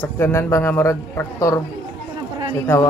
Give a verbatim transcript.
sakyanan ba nga murag traktor bitaw